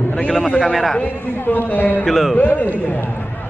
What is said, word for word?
Ada gelem masuk kamera. Gelo.